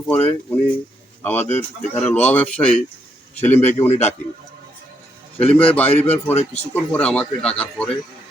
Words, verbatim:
পরে উনি আমাদের এখানে ল ব্যবসায়ী সেলিম ভাইকে উনি ডাকেন। সেলিম ভাই বাইরে বের পরে কিছুক্ষণ পরে আমাকে ডাকার পরে